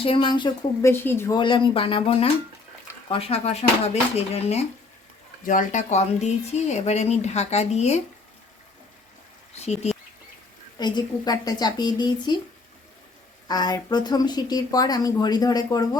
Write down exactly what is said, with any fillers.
হাঁসের মাংস খুব বেশি ঝোল আমি বানাবো না, কষা কষা হবে, সেই জন্যে জলটা কম দিয়েছি। এবার আমি ঢাকা দিয়ে সিটি, এই যে কুকারটা চাপিয়ে দিয়েছি, আর প্রথম সিটির পর আমি ঘড়ি ধরে করব।